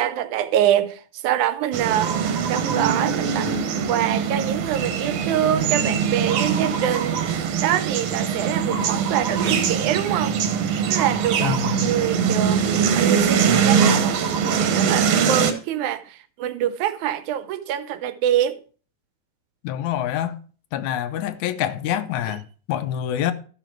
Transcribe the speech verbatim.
thật là đẹp. Sau đó mình uh, đóng gói, mình tặng quà cho những người mình yêu thương, cho bạn bè, cho gia đình. Đó thì là sẽ là một món quà rất ý nghĩa, đúng không? Tức là được mọi người được mọi người sẽ rất là mừng khi mà mình được phát họa cho một bức tranh thật là đẹp. Đúng rồi á, thật là với lại cái cảm giác mà mọi người á